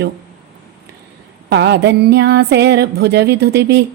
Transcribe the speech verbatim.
പാദന്യാസേർഭുജവിധുതിഭി